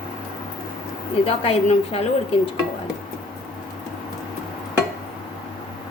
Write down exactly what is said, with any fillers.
ఇది ఒక ఐదు నిమిషాలు ఉడికించుకోవాలి.